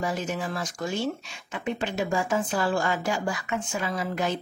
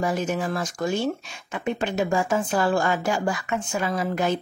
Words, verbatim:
kembali dengan maskulin, tapi perdebatan selalu ada, bahkan serangan gaib